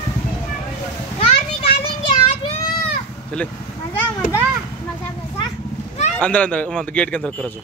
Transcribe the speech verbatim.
Car निकालेंगे आज। चले मजा मजा मजा मजा। अंदर अंदर गेट के अंदर करो।